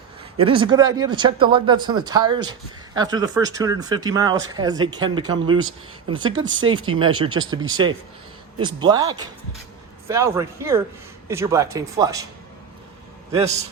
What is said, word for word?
It is a good idea to check the lug nuts and the tires after the first two hundred fifty miles, as they can become loose, and it's a good safety measure just to be safe. This black valve right here is your black tank flush. This